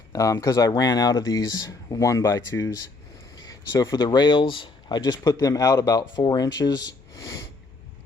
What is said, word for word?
because um, I ran out of these one by twos. So for the rails, I just put them out about four inches